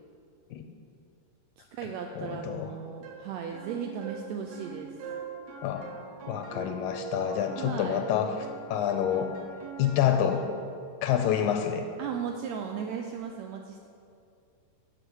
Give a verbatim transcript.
機会があったら、あのはい、ぜひ試してほしいです。あ、わかりました。じゃあちょっとまはい。た、あの、行った後、感想言いますね。あ、もちろんお願いします。お待ちして